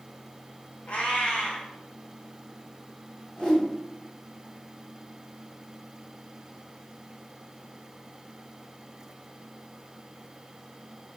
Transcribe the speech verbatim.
(no speech)